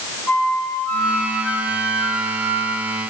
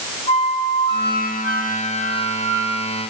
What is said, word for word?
(no speech)